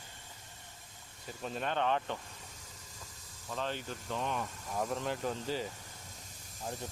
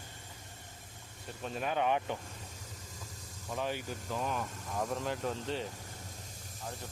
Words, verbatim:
சரி கொஞ்ச நேரம் ஆட்டும், பழகிட்டு இருந்தோம். அப்புறமேட்டு வந்து அதுக்கு